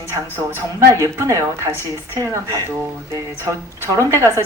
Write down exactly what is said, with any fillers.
장소 정말 예쁘네요. 다시 스케일만 봐도. 네, 저, 저런 데 가서